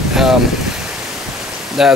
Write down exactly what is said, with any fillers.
Um, that